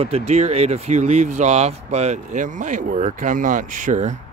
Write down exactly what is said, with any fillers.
But the deer ate a few leaves off, but it might work. I'm not sure.